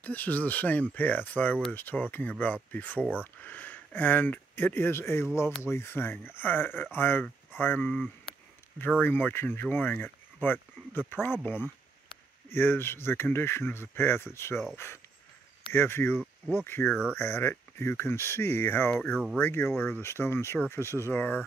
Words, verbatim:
This is the same path I was talking about before, and it is a lovely thing. I, I, I'm very much enjoying it, but the problem is the condition of the path itself. If you look here at it, you can see how irregular the stone surfaces are,